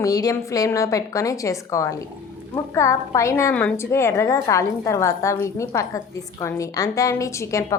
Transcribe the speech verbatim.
Medium ఫ్లేమ్లో పెట్టుకొని చేసుకోవాలి. ముక్క పైన మంచిగా ఎర్రగా కాలిన తర్వాత వీటిని పక్కకు తీసుకోండి. అంతే అండి, చికెన్